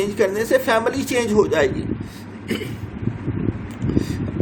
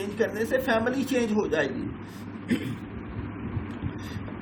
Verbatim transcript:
Change करने से family change हो जाएगी।